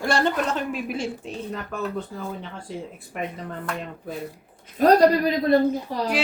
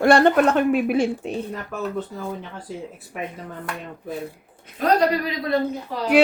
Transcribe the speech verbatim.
Wala na pala kayong bibilin, te. Napaubos na ho niya kasi expired na mamaya yung twelve. Oh, kabibili ko lang niya ka.